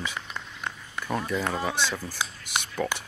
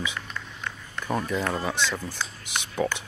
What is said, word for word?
Can't get out of that seventh spot.